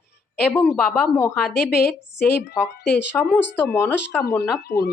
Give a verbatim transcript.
এবং বাবা মহাদেবের সেই ভক্তের সমস্ত মনস্কামনা পূর্ণ